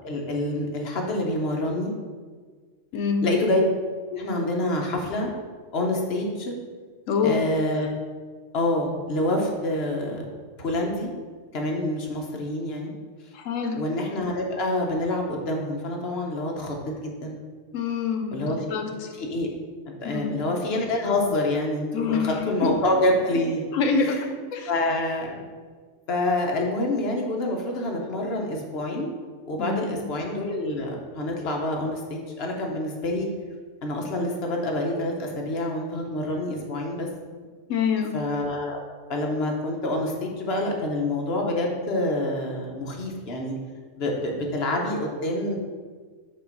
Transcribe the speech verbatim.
ال ال الحد اللي بيمرّني إمم. لقيته جاي إن إحنا عندنا حفلة on stage أوه! آآ آه، لوفد بولندي كمان مش مصريين يعني، حلو. وإن إحنا هنبقى بنلعب قدّامهم، فأنا طبعًا اللي هو اتخضّيت جدًا، إمم، واللي هو في اتفرّجتِ. في إيه؟ أنت إمم. اللي هو في إيه أنا جاية نهزّر يعني أنتم إمم. خدتوا الموضوع جَد ليه؟ أيوه. ف فالمهم يعني كنا المفروض هنتمرّن أسبوعين، وبعد إمم. الأسبوعين دول هنطلع بقى on stage أنا كان بالنسبة لي أنا أصلًا لسه بادئة بقى لي تلات أسابيع وأنت هتمرّني أسبوعين بس، أيوه. ف فلمّا كنت on stage بقى لأ، كان الموضوع بجد مخيف، يعني ب ب بتلعبي قدّام